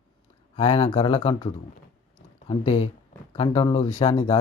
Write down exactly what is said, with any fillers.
ఆయన గరళకంఠుడు, అంటే కంఠంలో విషాన్ని దా